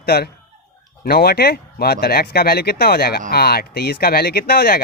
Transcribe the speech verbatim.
बहत्तर, नौ आठे बहत्तर, एक्स का वैल्यू कितना हो जाएगा आठ, तो इसका वैल्यू कितना हो जाएगा